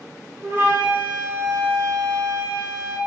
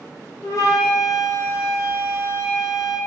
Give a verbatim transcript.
(no speech)